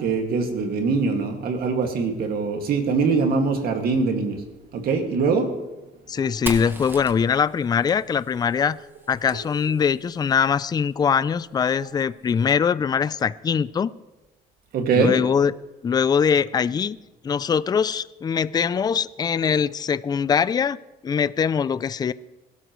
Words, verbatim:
que, que es de, de niño, ¿no? Algo, algo así, pero sí, también le llamamos jardín de niños, ¿ok? ¿Y luego? Sí, sí, después, bueno, viene la primaria, que la primaria acá son, de hecho, son nada más cinco años, va desde primero de primaria hasta quinto. Ok. Luego de, luego de allí, nosotros metemos en el secundaria, metemos lo que se